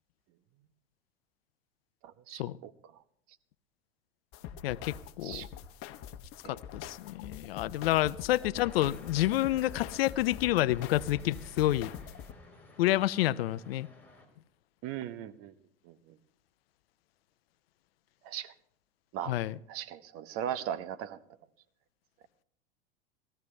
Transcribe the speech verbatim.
そう。いや、結構きつかったですね。あ、でもだからそうやってちゃんと自分が活躍できる場で部活できるってすごい羨ましいなと思いますね。うんうんうんうんうん。確かに。まあ、はい。確かにそうです。それはちょっとありがたかったかもしれないですね。